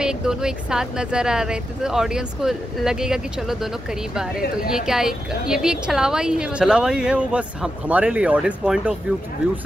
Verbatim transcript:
एक दोनों एक साथ नज़र आ रहे थे तो ऑडियंस को लगेगा कि चलो दोनों करीब आ रहे हैं, तो ये क्या एक ये भी एक छलावा ही है, मतलब छलावा ही है वो, बस हम हमारे लिए audience point of view view